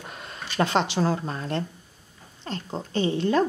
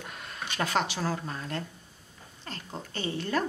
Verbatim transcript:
la faccio normale, ecco, e il